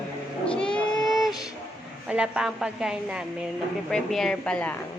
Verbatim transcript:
Sheesh! Wala pa ang pagkain namin. Nag-prepare pa lang.